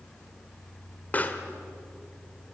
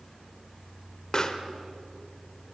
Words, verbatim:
(no speech)